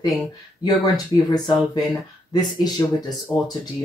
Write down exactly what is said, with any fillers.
thing, you're going to be resolving this issue with this auto D